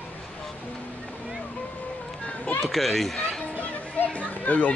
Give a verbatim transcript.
Hoppakee.